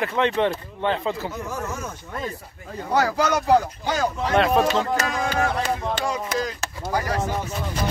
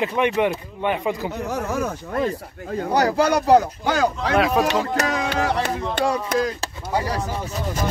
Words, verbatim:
الله يبارك الله يحفظكم هيا بلا بلا هيا الله يحفظكم